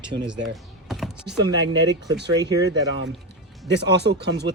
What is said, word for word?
tunas there. Just some magnetic clips right here that um this also comes with